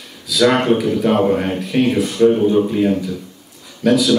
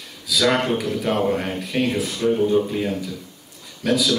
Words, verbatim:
Zakelijke betaalbaarheid, geen gefreudel door cliënten. Mensen